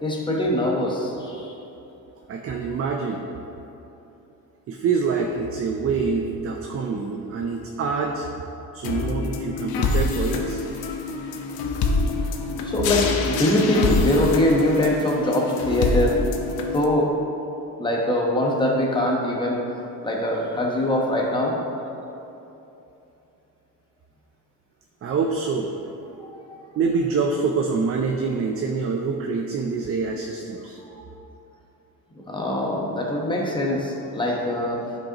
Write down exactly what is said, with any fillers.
He's pretty nervous. I can imagine. It feels like it's a wave that's coming, and it's hard to know if you can prepare for it. So, like, do you think there will be a new types of jobs created? So, like, uh, ones that we can't even like uh, conceive of right now? I hope so. Maybe jobs focus on managing, maintaining, or even creating these A I systems. Uh, that would make sense. Like, uh,